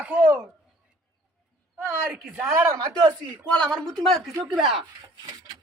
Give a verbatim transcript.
দেখো আর কি ঝাড়ার মাঝে আছি কল আমার মুতি মাছ কিছু কিবা